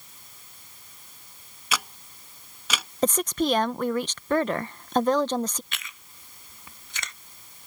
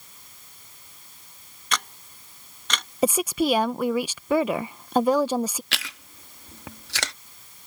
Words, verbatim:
At six p m we reached Burdur, a village on the sea.